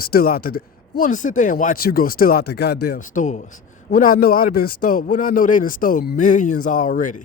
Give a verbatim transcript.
still out the, want to sit there and watch you go still out the goddamn stores. When I know I'd have been stole, when I know they done stole millions already.